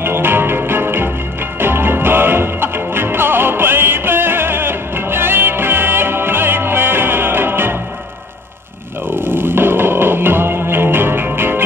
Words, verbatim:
(no speech)